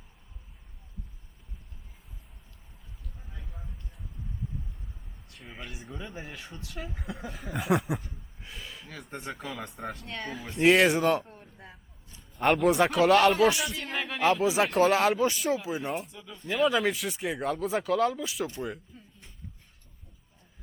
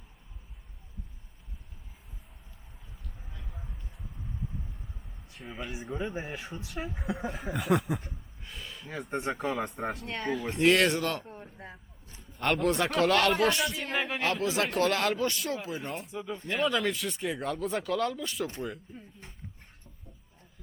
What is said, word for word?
Musimy bardziej z góry? Będzie szutszy? Nie, to zakona strasznie. Nie. Jezu, no. Kurde. Albo zakola, albo, albo zakola, albo szczupły, no. Nie można mieć wszystkiego. Albo zakola, albo szczupły.